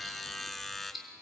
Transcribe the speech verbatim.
(no speech)